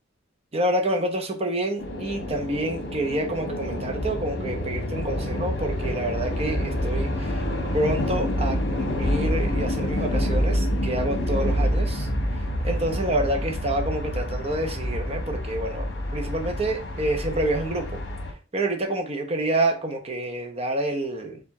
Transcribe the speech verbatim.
Yo la verdad que me encuentro súper bien y también quería como que comentarte o como que pedirte un consejo porque la verdad que estoy pronto a cumplir y hacer mis vacaciones que hago todos los años. Entonces la verdad que estaba como que tratando de decidirme porque bueno, principalmente eh, siempre viajo en grupo, pero ahorita como que yo quería como que dar el